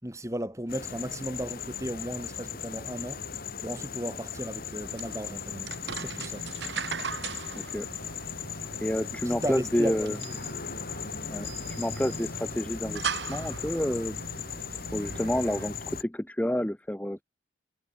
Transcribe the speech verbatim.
Donc c'est voilà, pour mettre un maximum d'argent de côté, au moins ne serait-ce que pendant un an, pour ensuite pouvoir partir avec euh, pas mal d'argent quand même. C'est surtout ça. Ok. Et euh, tu mets en place des euh, ouais, tu mets en place des stratégies d'investissement un peu euh, pour justement l'argent de côté que tu as, le faire euh,